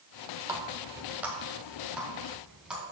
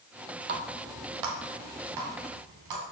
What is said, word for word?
(no speech)